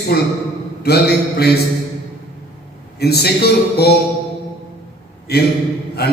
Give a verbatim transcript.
peaceful dwelling place, in secure home, in